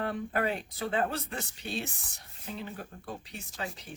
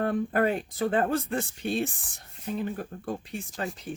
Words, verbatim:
Um, all right, so that was this piece. I'm going to go, go piece by piece.